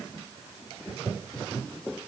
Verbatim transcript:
(no speech)